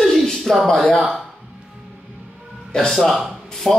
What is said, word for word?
Se a gente trabalhar essa falta